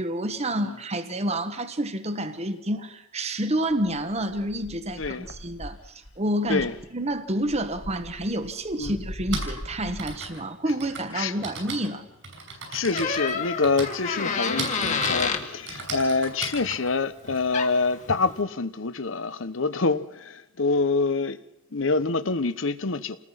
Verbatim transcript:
比如像《海贼王》，它确实都感觉已经十多年了，就是一直在更对新的。我感觉对，就是那读者的话，你还有兴趣嗯。就是一直看下去吗？会不会感到有点儿腻了？是是是，那个智胜好问题，呃呃，确实，呃，大部分读者很多都都没有那么动力追这么久，